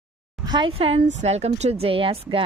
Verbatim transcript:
Hi friends, welcome to Jaya's Garden.